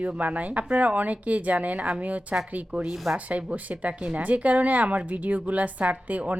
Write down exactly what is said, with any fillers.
Video বানাই। আপনারা অনেকেই জানেন আমিও চাকরি করি, বাসায় বসে থাকি না, যে কারণে আমার ভিডিওগুলো ছাড়তে